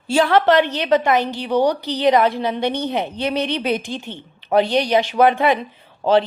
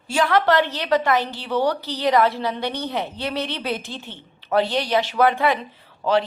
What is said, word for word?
यहाँ पर ये बताएंगी वो कि ये राजनंदिनी है, ये मेरी बेटी थी, और ये यशवर्धन और